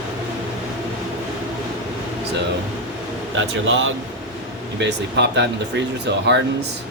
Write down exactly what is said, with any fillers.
So that's your log. You basically pop that into the freezer till it hardens.